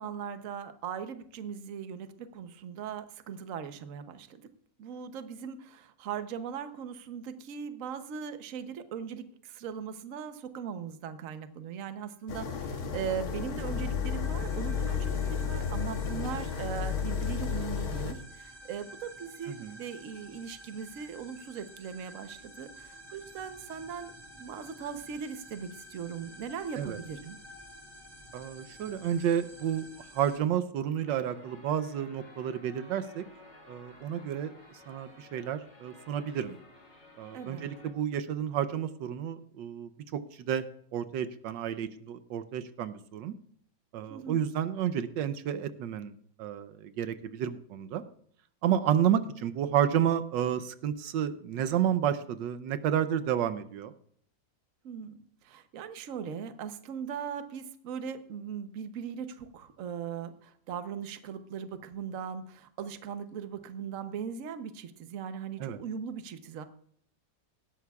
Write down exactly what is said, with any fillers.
Zamanlarda aile bütçemizi yönetme konusunda sıkıntılar yaşamaya başladık. Bu da bizim harcamalar konusundaki bazı şeyleri öncelik sıralamasına sokamamamızdan kaynaklanıyor. Yani, aslında, eee, benim de önceliklerim var, onun da öncelikleri var ama bunlar, eee, birbiriyle uyumlu değil. Eee, bu da bizi Hı hı. ve, iii, ilişkimizi olumsuz etkilemeye başladı. Bu yüzden senden bazı tavsiyeler istemek istiyorum. Neler Evet. yapabilirim? Aaa, şöyle, önce bu harcama sorunuyla alakalı bazı noktaları belirlersek, ııı, ona göre sana bir şeyler, ııı, sunabilirim. Aaa, Evet. öncelikle bu yaşadığın harcama sorunu, uuu, birçok kişide ortaya çıkan, aile içinde ortaya çıkan bir sorun. Aaa, Hı o hı. yüzden öncelikle endişe etmemen, aaa, gerekebilir bu konuda. Ama anlamak için bu harcama, ııı, sıkıntısı ne zaman başladı, ne kadardır devam ediyor? Hımm. Yani, şöyle, aslında biz, böyle, ımm, birbiriyle çok, ııı, davranış kalıpları bakımından, alışkanlıkları bakımından benzeyen bir çiftiz. Yani, hani, çok Evet. uyumlu bir çiftiz a